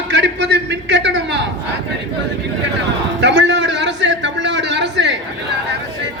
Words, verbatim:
கடிப்பது மின் கட்டணமா? தமிழ்நாடு அரசே, தமிழ்நாடு அரசே,